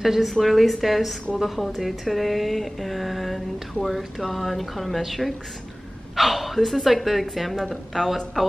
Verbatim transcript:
I just literally stayed at school the whole day today and worked on econometrics. Oh, this is like the exam that, that was I was